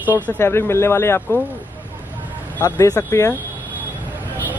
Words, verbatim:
Shop से fabric मिलने वाले आपको, आप दे सकते हैं।